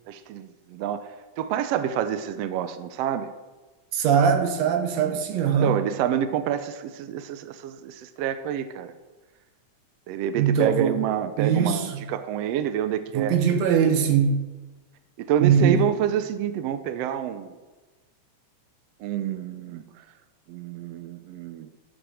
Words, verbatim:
A gente dá uma... Teu pai sabe fazer esses negócios, não sabe? Sabe, sabe, sabe sim, Então, aham. ele sabe onde comprar esses, esses, esses, esses, esses trecos aí, cara. De repente Então, pega vamos. uma, pega uma Isso. dica com ele, vê onde é que Vou é. pedir para ele, sim. Então, nesse aí, vamos Uhum. fazer o seguinte: vamos pegar um, um, um, um